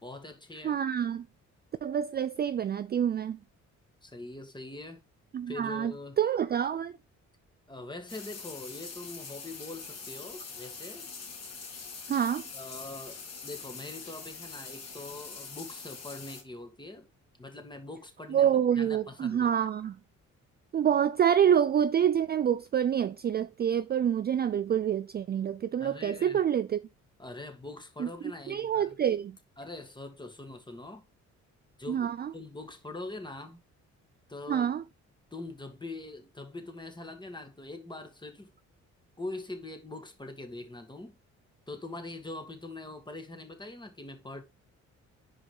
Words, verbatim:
बहुत अच्छी है। हाँ, तो बस वैसे ही बनाती हूँ मैं। सही है सही है। फिर हाँ, तुम बताओ और। अ, वैसे देखो, ये तुम हॉबी बोल सकती हो वैसे। हाँ। अ, देखो मेरी तो अभी है ना, एक तो बुक्स पढ़ने की होती है। मतलब मैं बुक्स पढ़ना बहुत ज्यादा ओ, पसंद करता हूँ। हाँ। बहुत सारे लोग होते हैं जिन्हें बुक्स पढ़नी अच्छी लगती है, पर मुझे ना बिल्कुल भी अच्छी नहीं लगती। तुम लोग कैसे अरे, पढ़ लेते हो? अरे बुक्स पढ़ोगे ना नहीं एक बार। होते। अरे सोचो, सुनो सुनो। जो हाँ। तुम बुक्स पढ़ोगे ना, तो हाँ। तुम जब भी जब भी तुम्हें ऐसा लगे ना, तो एक बार सिर्फ कोई सी भी एक बुक्स पढ़ के देखना तुम। तो तुम्हारी जो अभी तुमने वो परेशानी बताई ना कि मैं पढ़